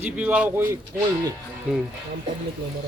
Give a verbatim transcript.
GP વાળો કોઈ કોઈ નહીં.